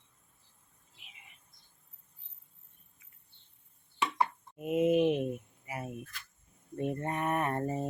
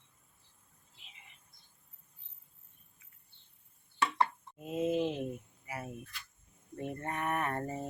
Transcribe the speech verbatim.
เอ้ได้เวลาแล้ว